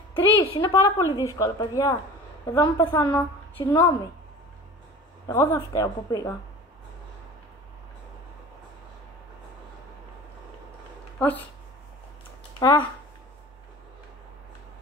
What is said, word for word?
Τρεις, είναι πάρα πολύ δύσκολο, παιδιά. Εδώ μου πεθάνω, συγγνώμη. Εγώ θα φταίω που πήγα. Όχι. Α.